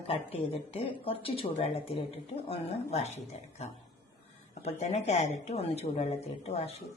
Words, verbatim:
Cut ചെയ്തിട്ട് കുറച്ച് ചൂടുവെള്ളത്തിലിട്ടിട്ട് ഒന്ന് വാഷ് ചെയ്തെടുക്കാം. അപ്പോൾ തന്നെ ക്യാരറ്റ് ഒന്ന് ചൂടുവെള്ളത്തിലിട്ട് വാഷ് ചെയ്ത്